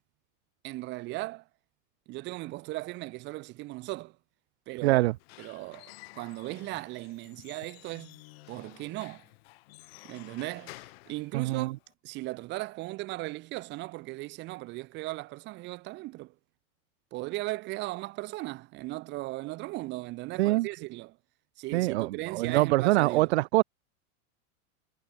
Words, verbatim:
en realidad yo tengo mi postura firme de que solo existimos nosotros. Pero, claro. pero cuando ves la, la inmensidad de esto es ¿por qué no? ¿Me entendés? Incluso uh-huh. si la trataras como un tema religioso, ¿no? Porque te dice, no, pero Dios creó a las personas. Y digo, está bien, pero podría haber creado a más personas en otro, en otro mundo, ¿me entendés? Sí. Por así decirlo. Si, sí, si tu creencia o, no personas, base, otras cosas.